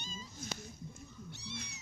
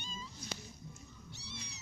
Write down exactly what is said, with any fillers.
(no speech)